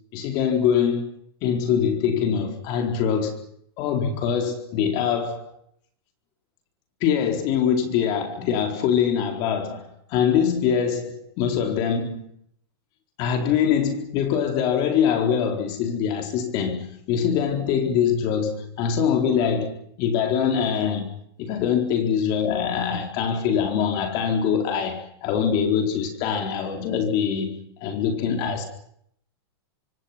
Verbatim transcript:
You see them going into the taking of hard drugs, all because they have peers in which they are they are following about, and these peers, most of them are doing it because they are already aware of the sys- their system. You see them take these drugs, and some will be like, if I don't uh, if I don't take this drug, I, I I can't feel among, I can't go high, I won't be able to stand, I will just be um, looking as